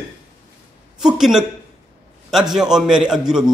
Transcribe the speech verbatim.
fukki nag adjoint au maire ak juróom